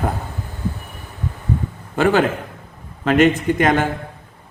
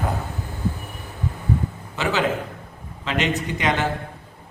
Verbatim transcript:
हां बरोबर आहे. म्हणजेच किती आलं